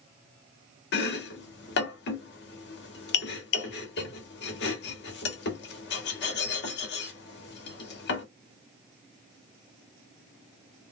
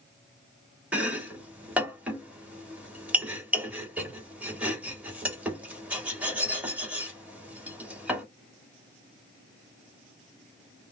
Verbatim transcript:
(no speech)